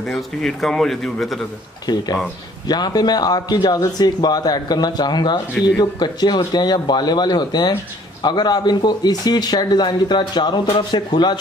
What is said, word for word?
उसकी हीट कम हो जाती है, वो बेहतर रहता है। ठीक है। हाँ। यहाँ पे मैं आपकी इजाजत से एक बात ऐड करना चाहूंगा कि ये जो कच्चे होते हैं या बाले वाले होते हैं, अगर आप इनको इसी शेड डिजाइन की तरह चारों तरफ से खुला